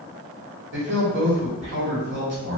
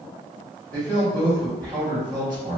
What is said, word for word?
They fill both with powdered feldspar